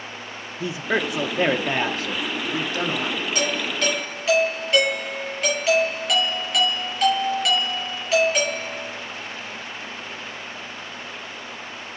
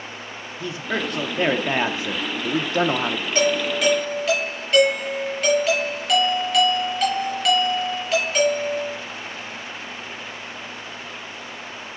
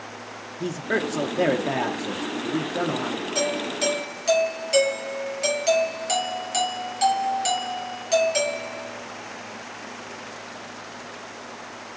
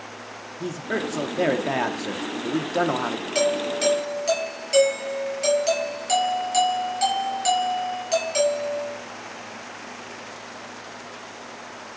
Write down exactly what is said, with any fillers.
He's hurt, so there is that answer. We don't know how to...